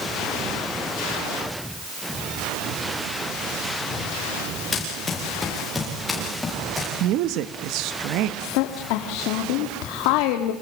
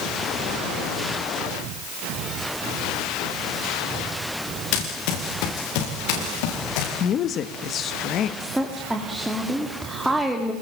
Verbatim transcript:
Music is strength. Such a shabby, tired